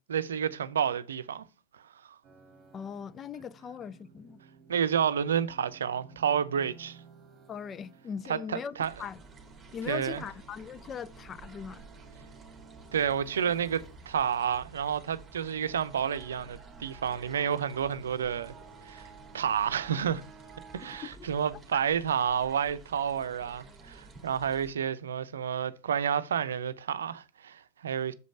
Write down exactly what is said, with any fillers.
类似一个城堡的地方。哦，那那个 tower 是什么？那个叫伦敦塔桥 Tower Bridge。Sorry， 你去你没有塔，你没有去塔桥，你就去了塔是吗？对，我去了那个塔，然后它就是一个像堡垒一样的地方，里面有很多很多的塔，什么白塔 White Tower 啊，然后还有一些什么什么关押犯人的塔，还有